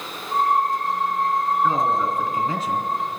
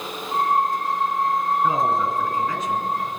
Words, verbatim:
No, it was a, for the convention.